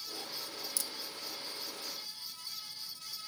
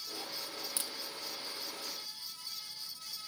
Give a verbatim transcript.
(no speech)